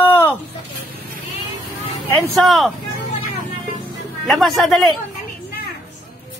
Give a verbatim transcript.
Enzo! Labas na, dali!